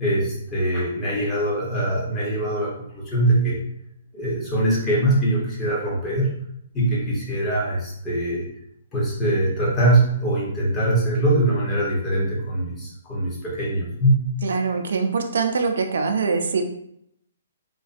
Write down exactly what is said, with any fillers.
este, me ha llegado a a me ha llevado a la conclusión de que, eh, son esquemas que yo quisiera romper y que quisiera, este, pues, eh, tratar o intentar hacerlo de una manera diferente con mis con mis pequeños, ¿no? Claro, qué importante lo que acabas de decir.